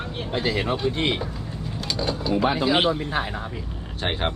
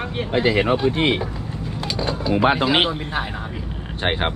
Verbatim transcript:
ก็จะเห็นว่าพื้นที่หมู่บ้านตรงนี้โดนบินถ่ายนะครับพี่ใช่ครับ